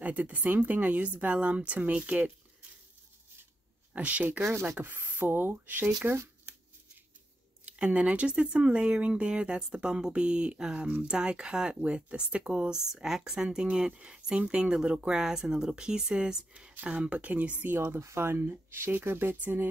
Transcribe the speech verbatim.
I did the same thing. I used vellum to make it a shaker, like a full shaker. And then I just did some layering there. That's the bumblebee um, die cut with the stickles accenting it. Same thing, the little grass and the little pieces. Um, but can you see all the fun shaker bits in it?